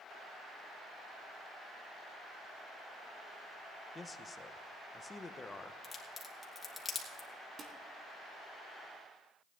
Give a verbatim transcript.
Yes, he said, I see that there are.